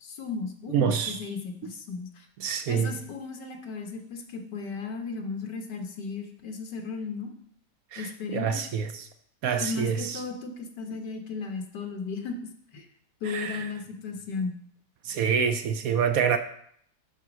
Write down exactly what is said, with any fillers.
zumos. Humos que se Humos. dice, pues zumos. Esos Sí. humos en la cabeza y pues que pueda, digamos, resarcir esos errores, ¿no? Esperemos. Así es. Y Así más que es. todo tú que estás allá y que la ves todos los días, tú verás la situación. Sí, sí, sí. Bueno, te agradezco.